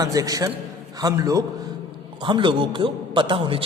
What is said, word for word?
Transaction हम लोग हम लोगों को पता होनी चाहिए।